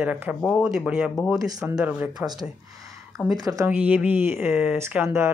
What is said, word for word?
रखा है। बहुत ही बढ़िया, बहुत ही सुंदर ब्रेकफास्ट है। उम्मीद करता हूँ कि ये भी इसके अंदर